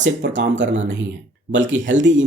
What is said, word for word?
पर काम करना नहीं है, बल्कि हेल्दी